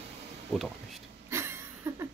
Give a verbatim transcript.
Oder auch nicht.